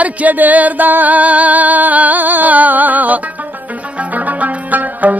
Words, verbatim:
खेडेर दा